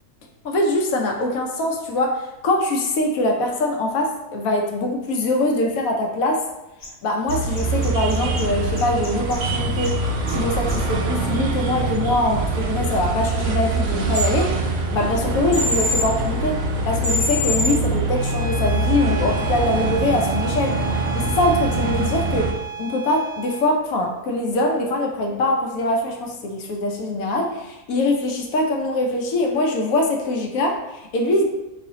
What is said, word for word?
En fait, juste, ça n'a aucun sens, tu vois. Quand tu sais que la personne en face va être beaucoup plus heureuse de le faire à ta place, bah moi, si je sais que par exemple, euh, je sais pas, j'ai une opportunité qui me satisfait aussi bien que moi et que moi, entre guillemets, ça va pas changer ma vie de ne pas y aller, bah bien sûr que oui, je lui laisse l'opportunité. Parce que je sais que lui, ça peut peut-être changer sa vie, ou en tout cas l'améliorer à son échelle. Et c'est ça le truc, c'est de me dire que on peut pas, des fois, enfin, que les hommes, des fois, ne prennent pas en considération, et je pense que c'est quelque chose d'assez général, ils réfléchissent pas comme nous réfléchissons, et moi, je vois cette logique-là, et lui,